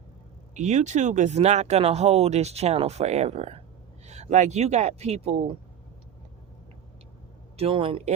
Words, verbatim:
YouTube is not going to hold this channel forever. Like, you got people doing